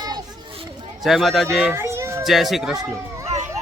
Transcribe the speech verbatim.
જય માતાજી, જય શ્રી કૃષ્ણ.